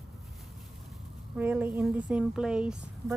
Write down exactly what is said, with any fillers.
really in the same place, but